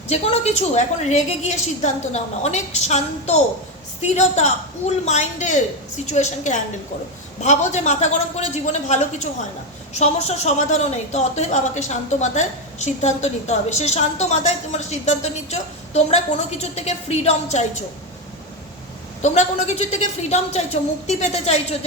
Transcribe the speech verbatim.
যে কোনো কিছু এখন রেগে গিয়ে সিদ্ধান্ত নাও না, অনেক শান্ত স্থিরতা কুল মাইন্ডের সিচুয়েশনকে হ্যান্ডেল করো। ভাবো যে মাথা গরম করে জীবনে ভালো কিছু হয় না, সমস্যার সমাধানও নেই, তো অতএব আমাকে শান্ত মাথায় সিদ্ধান্ত নিতে হবে। সে শান্ত মাথায় তোমরা সিদ্ধান্ত নিচ্ছ, তোমরা কোনো কিছুর থেকে ফ্রিডম চাইছো, তোমরা কোনো কিছুর থেকে ফ্রিডম চাইছো, মুক্তি পেতে চাইছো।